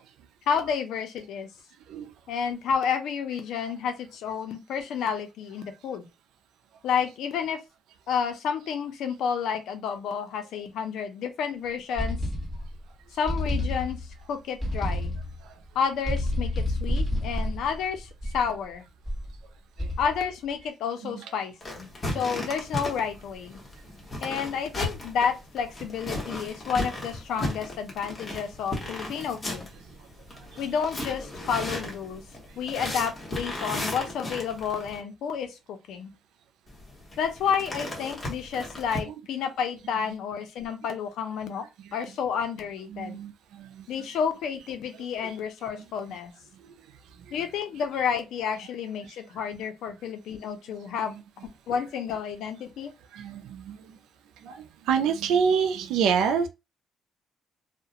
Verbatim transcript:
how diverse it is, and how every region has its own personality in the food. Like, even if uh, something simple like adobo has a hundred different versions, some regions cook it dry, others make it sweet, and others sour. Others make it also spicy. So there's no right way. And I think that flexibility is one of the strongest advantages of Filipino food. We don't just follow rules, we adapt based on what's available and who is cooking. That's why I think dishes like pinapaitan or sinampalukang manok are so underrated. They show creativity and resourcefulness. Do you think the variety actually makes it harder for Filipino to have one single identity? Honestly, yes.